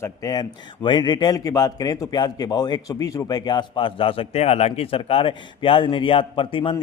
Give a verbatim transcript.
सकते हैं। वहीं रिटेल की बात करें तो प्याज के भाव एक सौ बीस रुपये के आसपास जा सकते हैं। हालांकि सरकार प्याज निर्यात प्रतिबंध